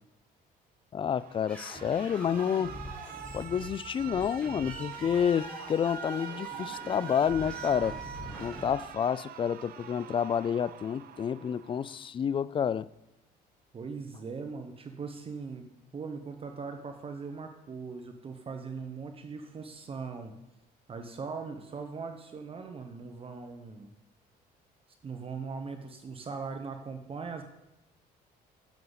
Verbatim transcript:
Ah, cara, sério, mas não pode desistir não, mano, porque querendo ou não, tá muito difícil o trabalho, né, cara? Não tá fácil, cara. Eu tô procurando trabalho aí já tem um tempo e não consigo, ó, cara. Pois é, mano. Tipo assim, pô, me contrataram para fazer uma coisa, eu tô fazendo um monte de função. Aí só, só vão adicionando, mano. Não vão, não vão, no aumento, o salário não acompanha.